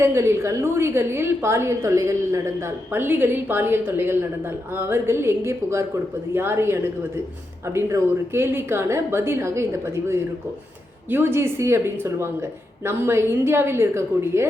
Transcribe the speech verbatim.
இடங்களில் கல்லூரிகளில் பாலியல் தொல்லைகள் நடந்தால், பள்ளிகளில் பாலியல் தொல்லைகள் நடந்தால் அவர்கள் எங்கே புகார் கொடுப்பது, யாரை அணுகுவது அப்படின்ற ஒரு கேள்விக்கான பதிலாக இந்த பதிவு இருக்கும். யூஜிசி அப்படின்னு சொல்லுவாங்க. நம்ம இந்தியாவில் இருக்கக்கூடிய